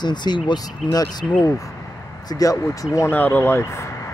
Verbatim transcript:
and see what's the next move to get what you want out of life.